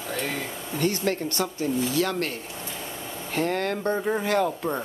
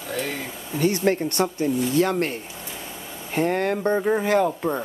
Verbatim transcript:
Hey. And he's making something yummy. Hamburger helper.